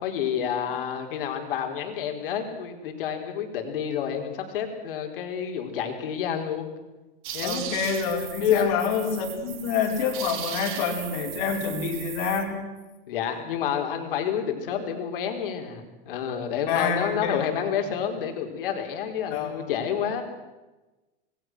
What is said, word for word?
Có gì à, khi nào anh vào nhắn cho em với, đi cho em cái quyết định đi rồi em sắp xếp ờ, cái vụ chạy kia với anh luôn nhé. Ok rồi, anh sẽ báo sớm trước khoảng một hai tuần để cho em chuẩn bị thời gian. Dạ, nhưng mà anh phải quyết định sớm để mua vé nha. Ờ, để à, nó nó thường hay bán vé sớm để được giá rẻ, chứ anh mua trễ quá.